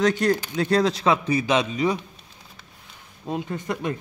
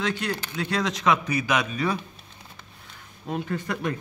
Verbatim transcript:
Buradaki lekeyi de çıkarttığı iddia ediliyor. Onu test etmek